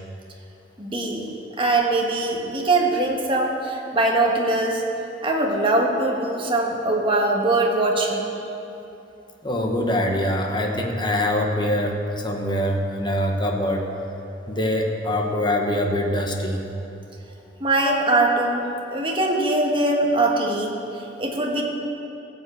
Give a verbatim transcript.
Deal. And maybe we can bring some binoculars. I would love to do some uh, wa- bird watching. Oh, good idea. I think I have a pair somewhere in a cupboard. They are probably a bit dusty. Mine are too. We can give them a clean. It would be